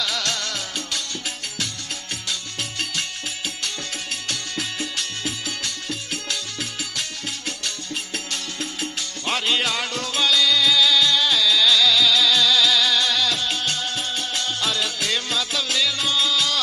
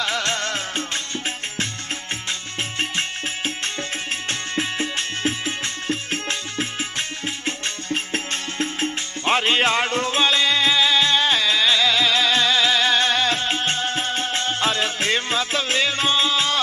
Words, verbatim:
ಹರಿಯಾಡುವಳೆ ಅರೆ ಪ್ರೇಮದ ವೀಣಾ